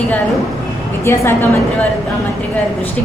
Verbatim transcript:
గారు విద్యాశాఖ మంత్రి వారు మంత్రి గారి దృష్టికి